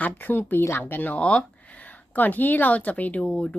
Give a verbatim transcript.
าร์ตครึ่งปีหลังกันเนาะก่อนที่เราจะไปดูด